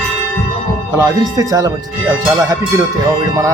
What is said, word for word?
అలా అదిరిస్తే చాలా మంచిది. అవి చాలా హ్యాపీ ఫీల్ అవుతాయి. మన